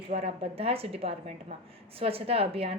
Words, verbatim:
દ્વારા બધા જ ડિપાર્ટમેન્ટમાં સ્વચ્છતા અભિયાન